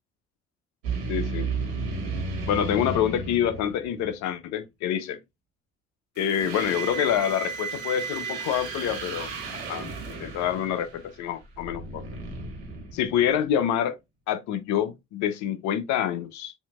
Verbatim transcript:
Sí, sí. Bueno, tengo una pregunta aquí bastante interesante que dice, que, bueno, yo creo que la, la respuesta puede ser un poco amplia, pero ah, intento darle una respuesta así más o menos corta. Si pudieras llamar a tu yo de cincuenta años,